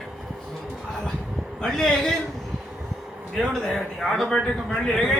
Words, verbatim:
మళ్ళీ అగైన్ దేవుడి దయ ఆటోమేటిక్గా మళ్ళీ అగైన్